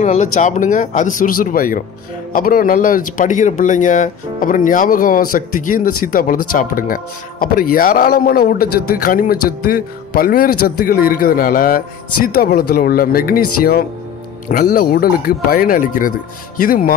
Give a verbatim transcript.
நல்லா சாப்பிடுங்க, அது சுறுசுறுப்பாகிக்கிறோம். அப்புறம் நல்லா படிக்கிற பிள்ளைங்க, அப்புறம் ஞாபகம் சக்திக்கு இந்த சீத்தாப்பழத்தை சாப்பிடுங்க. அப்புறம் ஏராளமான ஊட்டச்சத்து, கனிமச்சத்து, பல்வேறு சத்துக்கள் இருக்கிறதுனால சீத்தாப்பழத்தில் உள்ள மெக்னீசியம் நல்ல உடலுக்கு பயனளிக்கிறது. இது